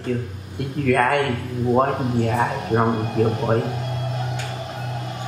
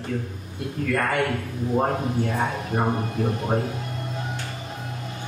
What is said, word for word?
Se tirar igual de virar, não, eu vou.